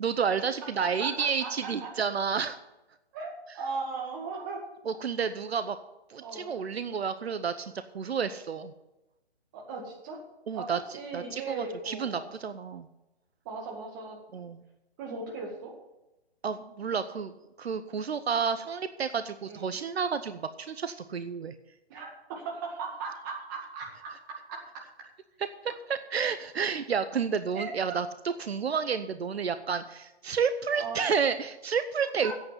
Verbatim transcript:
너도 알다시피 나 에이디에이치디 있잖아. 어 근데 누가 막 뿌찌고 어. 올린 거야. 그래서 나 진짜 고소했어. 아, 아 진짜? 어, 아, 나, 찌, 나 찍어가지고 어. 기분 나쁘잖아. 맞아 맞아. 어. 그래서 어떻게 됐어? 아 몰라. 그, 그 고소가 성립돼가지고 응. 더 신나가지고 막 춤췄어 그 이후에. 야 근데 너, 야 나 또 궁금한 게 있는데 너는 약간 슬플 때 슬플 때